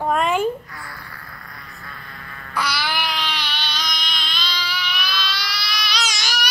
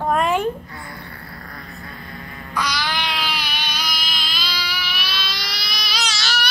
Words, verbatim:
One.